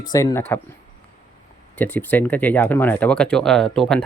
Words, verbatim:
เซนนะครับเจ็ดสิบเซนก็จะยาวขึ้นมาหน่อยแต่ว่ากระจกเอ่อตัวพัน